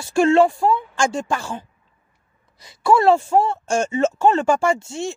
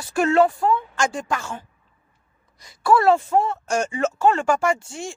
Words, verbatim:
Parce que l'enfant a des parents. Quand l'enfant, euh, quand le papa dit